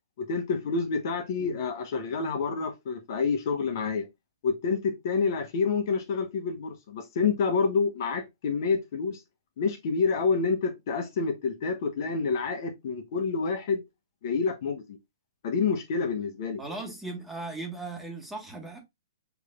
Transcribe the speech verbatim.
وتلت الفلوس بتاعتي آه، اشغلها بره في, في اي شغل معايا، والتلت التاني الاخير ممكن اشتغل فيه في البورصه. بس انت برضو معاك كميه فلوس مش كبيره قوي ان انت تقسم التلتات وتلاقي ان العائد من كل واحد جاي لك مجزي. فدي المشكله بالنسبه لي. خلاص، يبقى يبقى الصح بقى